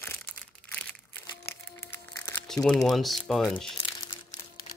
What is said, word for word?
two in one sponge.